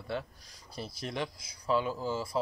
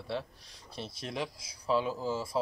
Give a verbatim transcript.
keyin kelib shu